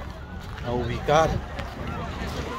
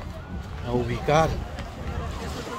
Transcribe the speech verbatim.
a ubicar